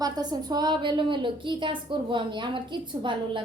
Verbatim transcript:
পারতেছেন সব এলোমেলো, কি কাজ করব আমি, আমার কিচ্ছু ভালো লাগে